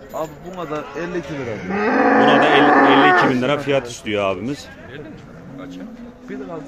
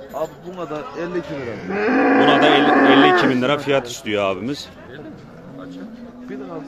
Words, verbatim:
Abi buna da elli iki lira. Buna da elli iki bin lira fiyat istiyor abimiz.